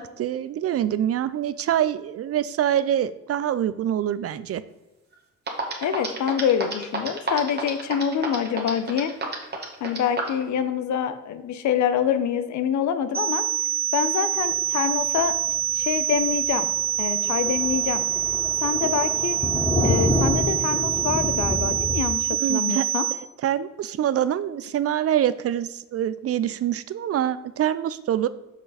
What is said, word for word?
vakti bilemedim ya. Hani çay vesaire daha uygun olur bence. Evet, ben de öyle düşünüyorum. Sadece içen olur mu acaba diye. Hani belki yanımıza bir şeyler alır mıyız emin olamadım ama ben zaten termosa şey demleyeceğim, e, çay demleyeceğim. Sen de belki, e, sende de termos vardı galiba değil mi? Yanlış Hmm, ter- hatırlamıyorsam. termos mu alalım, semaver yakarız e, diye düşünmüştüm ama termos da olur.